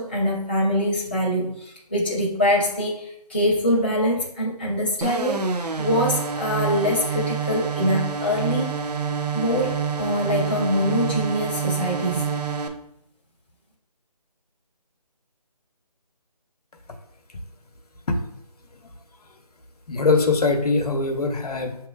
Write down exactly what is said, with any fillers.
and a family's value, which requires the careful balance and understanding, was uh, less critical in an early, more uh, like a homogeneous societies. Modern society, however, have